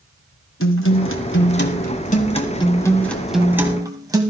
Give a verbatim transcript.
(no speech)